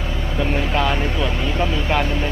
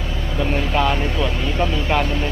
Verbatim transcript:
ดำเนินการในส่วนนี้ก็มีการดำเนิน